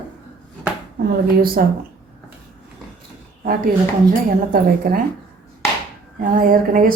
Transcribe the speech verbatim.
நம்மளுக்கு யூஸ் ஆகும். பாட்டியில் கொஞ்சம் எண்ணெய் தடவிக்கிறேன். ஏன்னா ஏற்கனவே